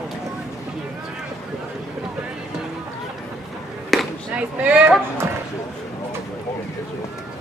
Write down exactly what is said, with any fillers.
Nice, Bear.